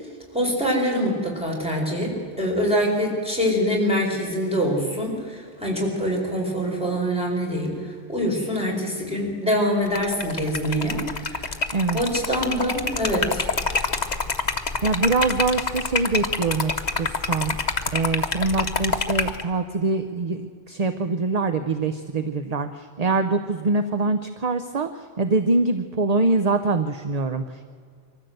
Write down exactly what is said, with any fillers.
Hostelleri mutlaka tercih et. Ee, özellikle şehrin en merkezinde olsun. Hani çok böyle konforu falan önemli değil. Uyursun, ertesi gün devam edersin gezmeye. Evet. O açıdan da evet. Ya biraz daha işte şey bekliyorum açıkçası. Ee, Şırnak'ta işte tatili şey yapabilirler ya, birleştirebilirler. Eğer dokuz güne falan çıkarsa ya dediğin gibi Polonya'yı zaten düşünüyorum.